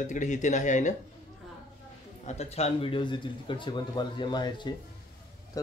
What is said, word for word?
तिकडे हिते नाही आहे ना. आता छान व्हिडिओज येतील तिकडचे पण तुम्हाला जे माहेरचे. तर